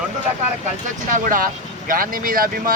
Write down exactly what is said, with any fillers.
రెండు రకాల కలిసి వచ్చినా కూడా గాంధీ మీద అభిమానం